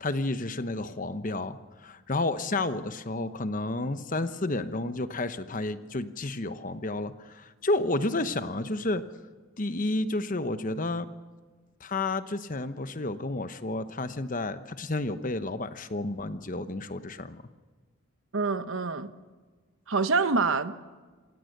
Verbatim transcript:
它就一直是那个黄标。然后下午的时候，可能三四点钟就开始，它也就继续有黄标了。就我就在想啊，就是第一，就是我觉得他之前不是有跟我说，他现在他之前有被老板说吗？你记得我跟你说这事儿吗？嗯嗯，好像吧。